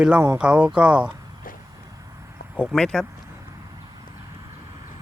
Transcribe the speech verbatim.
ร่องของเขาก็หกเมตรครับ